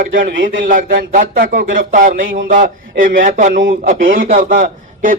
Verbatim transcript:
ਜਾਣ, ਵੀਹ ਦਿਨ ਲੱਗ ਜਾਣ, ਜਦ ਤੱਕ ਉਹ ਗ੍ਰਿਫਤਾਰ ਨਹੀਂ ਹੁੰਦਾ, ਇਹ ਮੈਂ ਤੁਹਾਨੂੰ ਅਪੀਲ ਕਰਦਾ ਕਿ